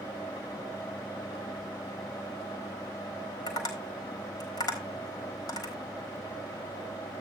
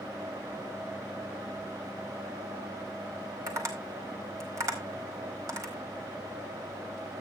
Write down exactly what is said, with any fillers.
(no speech)